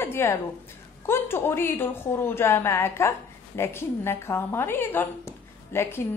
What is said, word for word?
ديالو كنت أريد الخروج معك لكنك مريض لكن